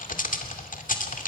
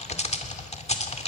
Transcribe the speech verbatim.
(no speech)